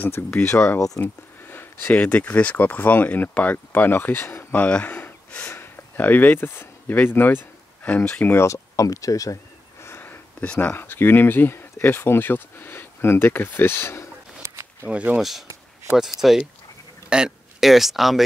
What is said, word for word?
Het is natuurlijk bizar wat een serie dikke vissen ik heb gevangen in een paar, paar nachtjes. Maar uh, ja, wie weet het. Je weet het nooit. En misschien moet je als ambitieus zijn. Dus nou, als ik jullie niet meer zie, het eerste volgende shot met een dikke vis. Jongens, jongens, kwart voor twee. En eerst aanbeten.